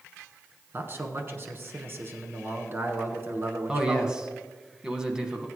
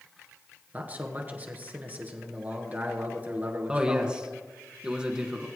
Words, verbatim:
Not so much as her cynicism in the long dialogue with her lover, which oh, follows. Yes. It was a difficult